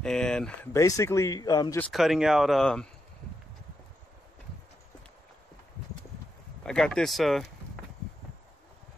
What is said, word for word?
and basically I'm just cutting out um, I got this uh,